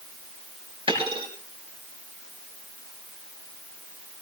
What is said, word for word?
(no speech)